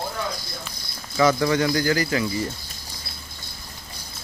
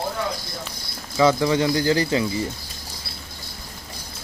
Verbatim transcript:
ਕੱਦ ਵਜਨ ਦੀ ਜਿਹੜੀ ਚੰਗੀ ਆ।